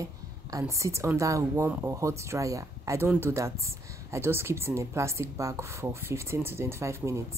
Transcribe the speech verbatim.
and sit under a warm or hot dryer. I don't do that. I just keep it in a plastic bag for fifteen to twenty-five minutes.